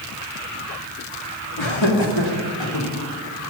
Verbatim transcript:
(no speech)